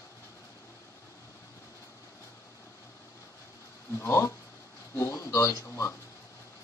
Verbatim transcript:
নয় গুণ দশ সমান